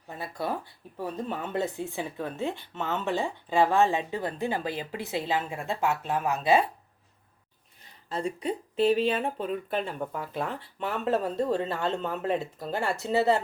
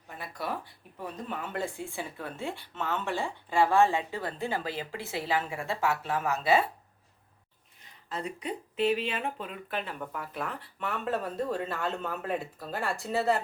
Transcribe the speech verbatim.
வணக்கம். இப்போ வந்து மாம்பழ சீசனுக்கு வந்து மாம்பழ ரவா லட்டு வந்து நம்ம எப்படி செய்யலாங்கிறத பார்க்கலாம் வாங்க. அதுக்கு தேவையான பொருட்கள் நம்ம பார்க்கலாம். மாம்பழம் வந்து ஒரு நாலு மாம்பழம் எடுத்துக்கோங்க. நான் சின்னதாக